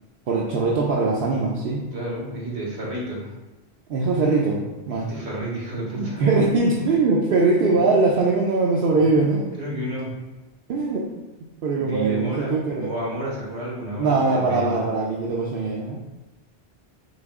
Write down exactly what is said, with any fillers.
Por, sobre todo para las ánimas, sí. Claro, dijiste Ferrito. Eso es Ferrito. Dijiste Bueno. Ferrito, hijo de puta. Ferrito, Ferrito igual, las ánimas no van a sobrevivir, ¿no? Creo que no. Porque como Ni de es, se Mora. puede O perder. a Mora sacó algo, una No, banda no, para, para, terrible. para, que yo tengo sueño, ¿no?